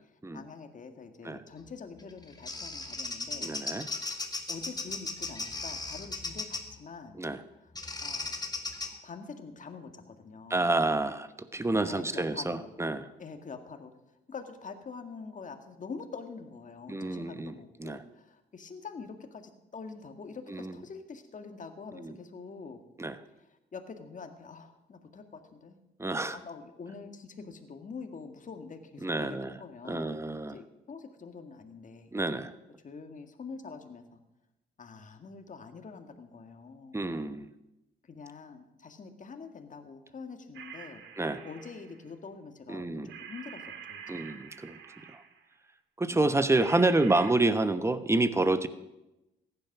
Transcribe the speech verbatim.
음. 방향에 대해서 이제 네. 전체적인 흐름을 발표하는 자료인데 네네. 어제 그 읽고 나니까 자료를 준비해 갔지만 네. 어, 밤새 좀 잠을 못 잤거든요. 아, 또 피곤한 상태에서 네. 네, 그 여파로. 그러니까 좀 발표하는 거에 앞서서 너무 떨리는 거예요. 음, 음, 네. 심장이 이렇게까지 떨린다고? 이렇게까지 음. 터질 듯이 떨린다고 하면서 음. 계속 네. 옆에 동료한테 아, 나 못할 것 같은데. 아, 나 오늘 진짜 이거 지금 너무 이거 무서운데 계속 얘기하는 거예요. 어... 이제 평소에 그 정도는 아닌데 네네. 조용히 손을 잡아주면서 아무 일도 안 일어난다는 거예요. 음. 그냥 자신 있게 하면 된다고 표현해 주는데 네. 어제 일이 계속 떠오르면서 제가 음. 좀 힘들었었죠. 이제. 음, 그렇군요. 그렇죠. 사실 한 해를 마무리하는 거 이미 벌어진